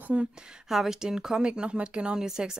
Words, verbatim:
habe ich den Comic noch mitgenommen, die sechs